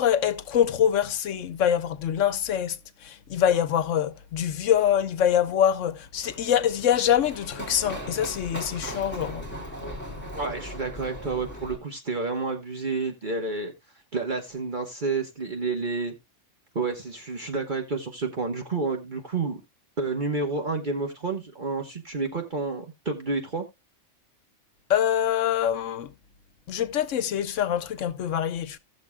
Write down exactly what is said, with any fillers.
être controversé, il va y avoir de l'inceste, il va y avoir euh, du viol, il va y avoir... Euh, il n'y a, y a jamais de trucs sains, et ça c'est chiant, genre. Ouais, je suis d'accord avec toi, ouais, pour le coup c'était vraiment abusé, les- la, la scène d'inceste, les, les, les- Ouais, c'est- je suis je suis d'accord avec toi sur ce point. Du coup, euh, du coup euh, numéro un Game of Thrones, ensuite tu mets quoi ton top deux et trois? Euh, je vais peut-être essayer de faire un truc un peu varié.